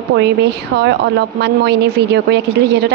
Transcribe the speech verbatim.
পৰিৱেশৰ অলপমান মই এনে ভিডিঅ' কৰি ৰাখিছিলোঁ যিহেতু